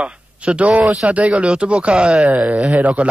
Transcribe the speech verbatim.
Så då satt jeg og lurte på hva har dere